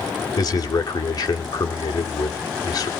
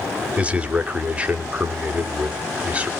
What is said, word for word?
is his recreation permeated with research?